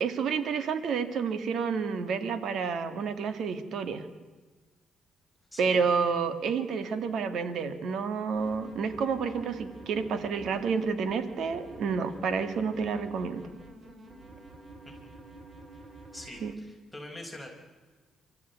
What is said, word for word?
Es súper interesante, de hecho me hicieron verla para una clase de historia, Sí. pero es interesante para aprender. No, no es como, por ejemplo, si quieres pasar el rato y entretenerte, no, para eso no te la recomiendo. Sí. Sí. Tú me mencionas,